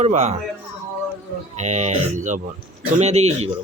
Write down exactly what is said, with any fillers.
করবা? এই জবর। তুমি এদিকে কি করো?